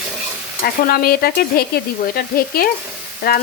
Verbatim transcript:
এখন আমি এটাকে ঢেকে দিব, এটা ঢেকে